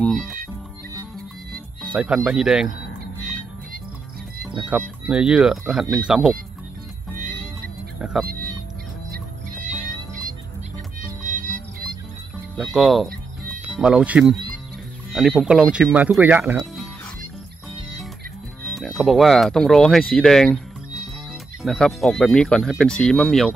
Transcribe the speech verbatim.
สายพันธุ์บาฮีแดงนะครับเนื้อเยื่อรหัสหนึ่งสามหกนะครับแล้วก็มาลองชิมอันนี้ผมก็ลองชิมมาทุกระยะนะครับเนี่ยเขาบอกว่าต้องรอให้สีแดงนะครับออกแบบนี้ก่อนให้เป็นสีมะเหมี่ยว